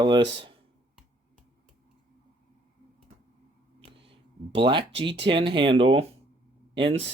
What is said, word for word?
Ellis. Black G ten handle. N